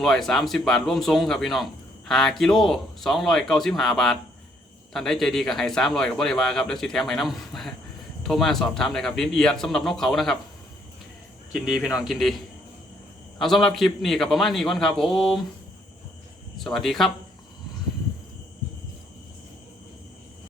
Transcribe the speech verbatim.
ร้อยสามสิบบาทร่วมทรงครับพี่น้องห้ากิโลสองร้อยเก้าสิบห้าบาทท่านได้ใจดีกับให้สามร้อยกับบ่ได้ว่าครับแล้วสิแถมให้น้ำโทรมาสอบถามเลยครับดินเอียดสำหรับนกเขานะครับกินดีพี่น้องกินดีเอาสำหรับคลิปนี้กับประมาณนี้ก่อนครับผมสวัสดีครับ